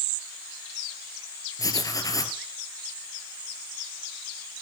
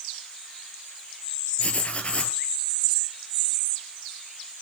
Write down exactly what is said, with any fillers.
(no speech)